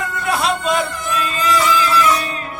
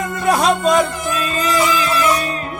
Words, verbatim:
रहबर